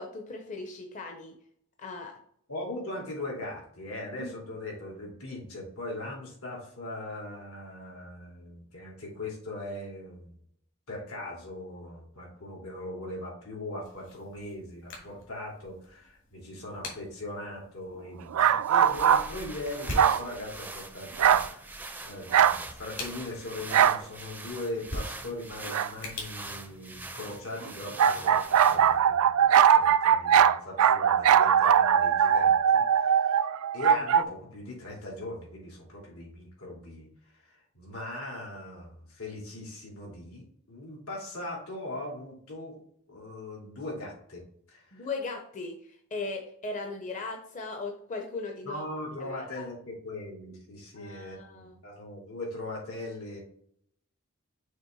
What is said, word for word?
O tu preferisci i cani? Ah, Ho avuto anche due gatti, eh. Adesso ti ho detto il pincher, poi l'Amstaff, eh, che anche questo è per caso qualcuno che non lo voleva più a quattro mesi, l'ha portato, mi ci sono affezionato. In... E poi ieri questa ragazza portata, eh, per dire se vogliamo, sono due pastori maremmani incrociati troppo e hanno poco più di trenta giorni, quindi sono proprio dei microbi, ma felicissimo di. In passato ho avuto eh, due gatte. Due gatti. E erano di razza o qualcuno di No, noi? Trovatelle anche quelli, sì, sì, eh, Ah, erano due trovatelle